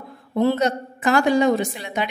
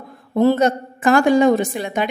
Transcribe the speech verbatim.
உங்கள் காதலில் ஒரு சில தடை